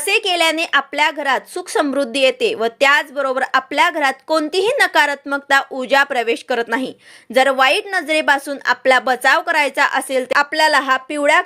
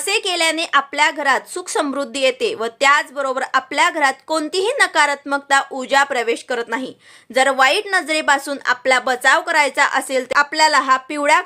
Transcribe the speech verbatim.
असे केल्याने आपल्या घरात सुख समृद्धी येते व त्याचबरोबर आपल्या घरात कोणतीही नकारात्मकता ऊर्जा प्रवेश करत नाही। जर वाईट नजरेपासून आपला बचाव करायचा असेल तर आपल्याला हा पिवळ्या